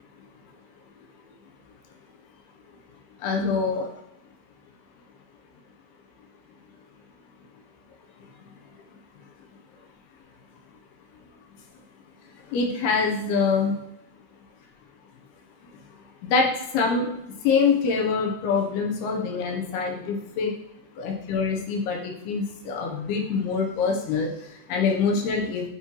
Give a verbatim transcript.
Also it has uh, that some same clever problem solving and scientific accuracy, but it feels a bit more personal and emotional.